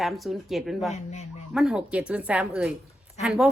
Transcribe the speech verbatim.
สามศูนย์เจ็ดเป็นบ่มันหกเจ็ดศูนย์สามเอ่ยหันบ่